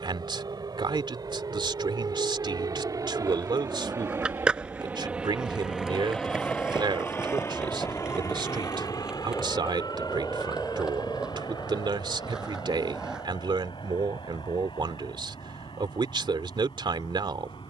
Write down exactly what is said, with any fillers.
and guided the strange steed to a low swoop that should bring him near the flare of torches in the street outside the great front door, with the nurse every day, and learned more and more wonders, of which there is no time now